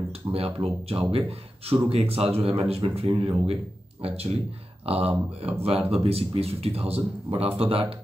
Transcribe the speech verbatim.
में आप लोग जाओगे। शुरू के एक साल जो है मैनेजमेंट ट्रेनिंग रहोगे एक्चुअली, वेयर द बेसिक पे is fifty thousand, but after that